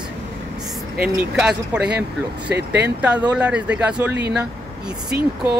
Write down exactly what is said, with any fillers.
En mi caso, por ejemplo, setenta dólares de gasolina y cinco